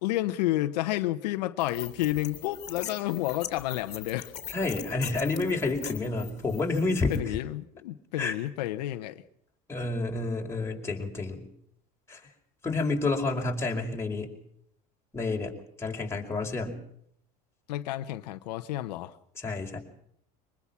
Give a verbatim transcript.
เรื่องคือจะให้ลูฟี่มาต่อยอีกทีหนึ่งปุ๊บแล้วก็หัวก็กลับมาแหลมเหมือนเดิมใช่อันนี้อันนี้ไม่มีใครนึกถึงแน่นอนผมก็นึกไม่ถึงเป็นอย่างนี้เป็นอย่างนี้ไปได้ยังไงเออเออเออเจ๋งเจ๋งคุณแฮมมีตัวละครประทับใจไหมในนี้ในเนี่ยการแข่งขันโคลอสเซียมในการแข่งขันโคลอสเซียมเหรอใช่ใช่